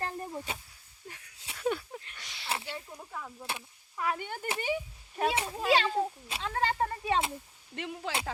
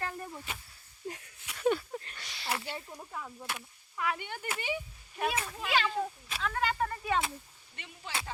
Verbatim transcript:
তেল দিয়ে বসে আগে কোনো কাম করতো না আমিও দিবি আমরা রাতনে দিয়ামু দিমু পয়সা